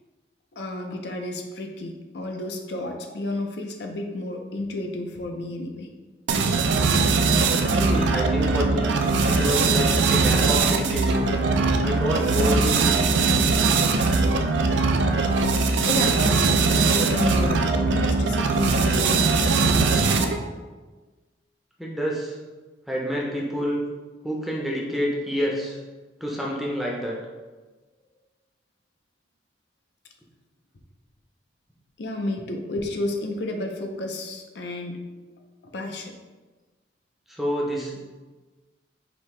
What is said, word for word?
Uh, guitar is tricky. All those dots. Piano feels a bit more intuitive for me anyway. I think for me, it was like a bit of repetition. It was more It does. I admire people who can dedicate years to something like that. Yeah, me too. It shows incredible focus and passion. So this